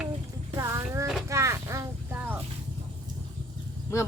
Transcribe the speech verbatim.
สองอากาศอันเก่าเมื่อ